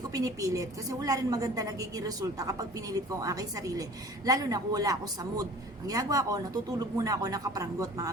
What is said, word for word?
ko pinipilit kasi wala rin maganda nagiging resulta kapag pinilit ko ang aking sarili, lalo na kung wala ako sa mood. Ang ginagawa ko, natutulog muna ako nakapranggot mga